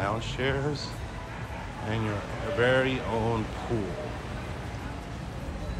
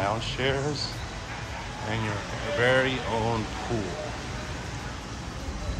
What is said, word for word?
lounge chairs, and your very own pool.